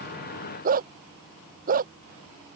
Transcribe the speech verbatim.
(no speech)